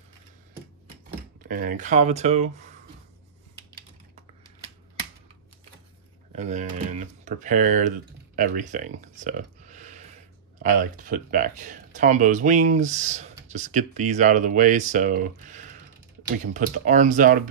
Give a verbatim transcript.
and Kabuto, and then prepare everything. So I like to put back Tombo's wings, just get these out of the way so we can put the arms out a